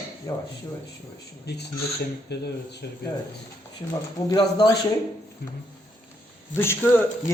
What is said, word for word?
Yavaş yavaş yavaş. İkisinde kemikleri evet. Şöyle evet. Şimdi bak bu biraz daha şey. Hı hı. Dışkı